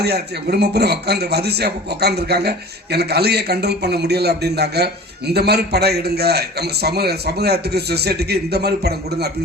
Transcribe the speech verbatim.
குடும்பம் பூரா உட்காந்து வரிசையாக உட்காந்துருக்காங்க. எனக்கு அழுகையை கண்ட்ரோல் பண்ண முடியலை அப்படின்னாங்க. இந்த மாதிரி படம் எடுங்க, நம்ம சமூக சமுதாயத்துக்கு சொசைட்டிக்கு இந்த மாதிரி படம் கொடுங்க அப்படின்னு